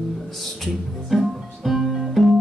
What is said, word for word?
Street.